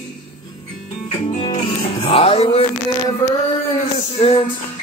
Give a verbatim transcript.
I was never innocent.